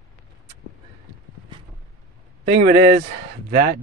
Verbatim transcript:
Thing of it is, that